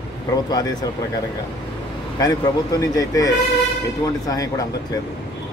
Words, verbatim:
ప్రభుత్వ ఆదేశాల ప్రకారంగా. కానీ ప్రభుత్వం నుంచి అయితే ఎటువంటి సహాయం కూడా అందట్లేదు.